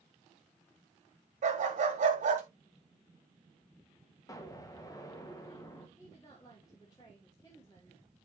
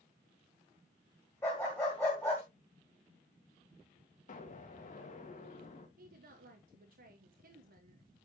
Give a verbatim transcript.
He did not like to betray his kinsman,